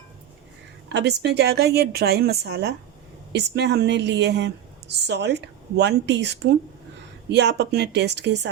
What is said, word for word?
अब इसमें जाएगा ये ड्राई मसाला। इसमें हमने लिए हैं सॉल्ट वन टीस्पून, या आप अपने टेस्ट के हिसाब